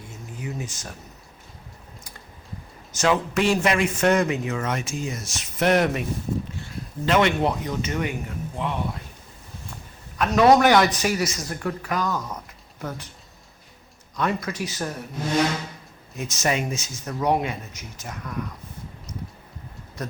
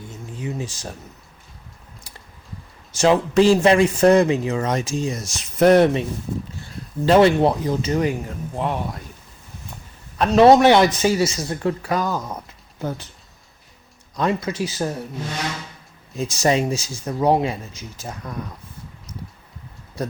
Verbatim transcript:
in unison. So being very firm in your ideas, firm in knowing what you're doing and why. And normally I'd see this as a good card, but I'm pretty certain it's saying this is the wrong energy to have. That